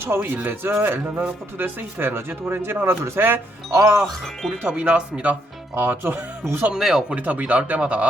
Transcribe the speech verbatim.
처우 일레즈, 엘레나 포트데스, 히트 에너지, 도렌진 하나 둘 셋. 아 고리타 V 나왔습니다. 아 좀 무섭네요. 고리타 V 나올 때마다.